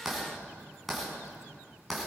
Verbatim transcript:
(no speech)